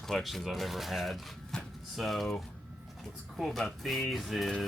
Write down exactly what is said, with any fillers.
collections I've ever had. So what's cool about these is